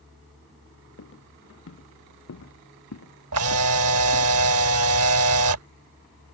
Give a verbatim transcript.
(no speech)